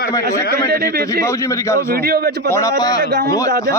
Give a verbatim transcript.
ਬਾਊ ਜੀ ਮੇਰੀ ਗੱਲ ਸੁਣੋ, ਵੀਡੀਓ ਵਿੱਚ ਪਤਾ ਲੱਗਦਾ ਕਿ ਗਾਵਾਂ ਦੱਸ ਦੇ